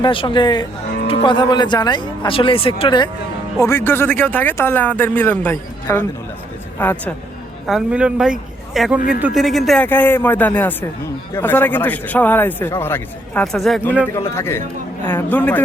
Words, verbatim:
ভাইয়ের সঙ্গে একটু কথা বলে জানাই আসলে এই সেক্টরে অভিজ্ঞ যদি কেউ থাকে তাহলে আমাদের মিলন ভাই। কারণ আচ্ছা, কারণ মিলন ভাই এখন কিন্তু তিনি কিন্তু একাই ময়দানে আছে, তাছাড়া কিন্তু সব হারাইছে। আচ্ছা যাই হোক, মিলন হ্যাঁ দুর্নীতি